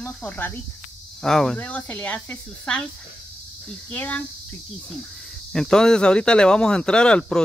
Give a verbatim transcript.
unos forraditos. Ah, bueno. Y luego se le hace su salsa y quedan riquísimas. Entonces ahorita le vamos a entrar al proceso.